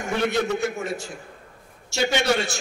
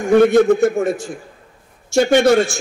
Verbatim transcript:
ভুলে গিয়ে বুকে পড়েছে, চেপে ধরেছে।